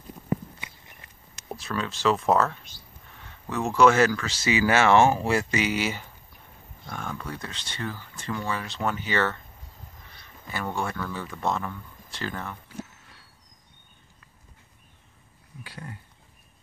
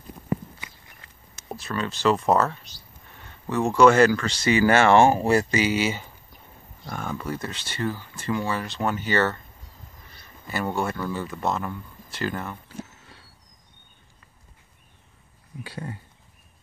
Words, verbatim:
It's removed so far. We will go ahead and proceed now with the, uh, I believe there's two, two more. There's one here. And we'll go ahead and remove the bottom two now. Okay.